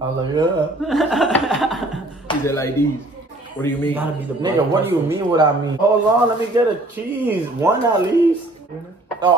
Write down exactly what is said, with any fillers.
I was like, yeah. He said like these. What do you mean? Gotta be the nigga, what do you mean what I mean? Hold on, let me get a cheese. One at least. Oh.